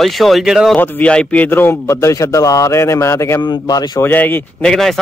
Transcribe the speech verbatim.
शोल ਜਿਹੜਾ ਬਹੁਤ वीआईपी इधरों बदल शदल आ रहे हैं, मैं तो क्या बारिश हो जाएगी लेकिन